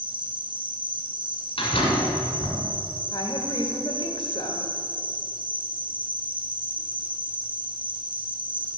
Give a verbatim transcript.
I had reason to think so.